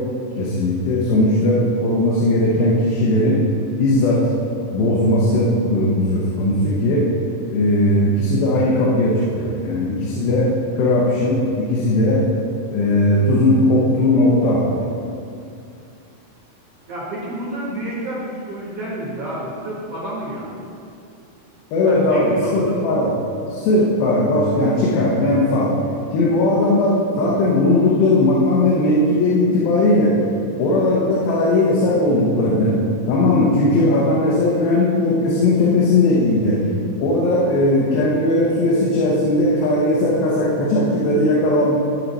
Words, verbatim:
Kesinlikle sonuçta korunması gereken kişilerin bizzat bozması durumu söz konusu ki e, ikisi de aynı kapıya çıkıyor. Yani ikisi de corruption, ikisi de e, tuzun koptuğu nokta. Ya peki burada bireysel psikolojilerle daha sırf bana mı ya? Evet abi, sırf var. Sırf var, başka çıkar, menfaat. Şimdi bu adamlar zaten bulundukları makam ve mevkileri itibariyle oralarda tarihi eser olduklarını, tamam mı? Çünkü adam mesela güvenlik bölgesinin tepesindeydi. Orada e, kendi görev süresi içerisinde tarihi eser kaçakçıları yakalanıp